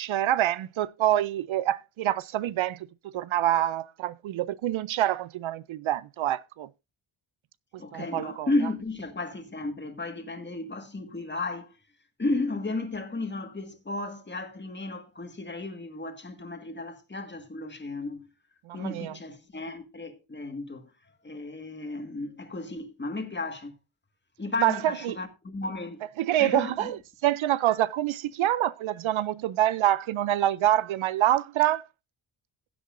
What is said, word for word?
c'era vento e poi eh, appena passava il vento tutto tornava tranquillo, per cui non c'era continuamente il vento, ecco, questa è un Ok, po' la no, cosa. qui c'è quasi sempre, poi dipende dai posti in cui vai. Ovviamente alcuni sono più esposti, altri meno. Considera, io vivo a cento metri dalla spiaggia sull'oceano, Mamma quindi sì, mia. c'è sempre vento. Ehm, è così, ma a me piace. I Ma panni si senti, asciugano in un momento. eh, ti credo, senti una cosa, come si chiama quella zona molto bella che non è l'Algarve ma è l'altra?